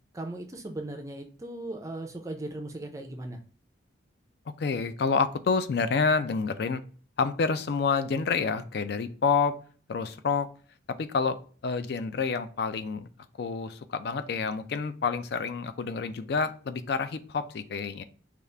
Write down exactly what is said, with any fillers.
Kamu itu sebenarnya itu, eee, suka genre musik yang kayak gimana? Oke, kalau aku tuh sebenarnya dengerin hampir semua genre ya, kayak dari pop, terus rock, tapi kalau, eee, genre yang paling aku suka banget ya, mungkin paling sering aku dengerin juga lebih ke arah hip hop sih kayaknya.